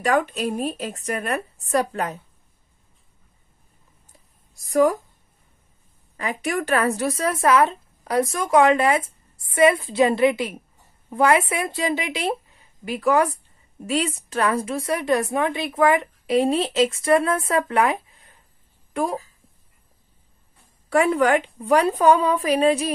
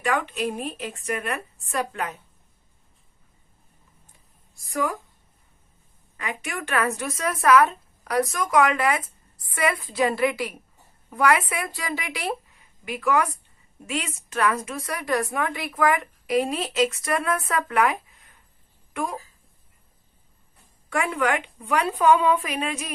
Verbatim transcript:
without any external supply. So, active transducers are also called as self-generating. Why self-generating? Because this transducer does not require any external supply to convert one form of energy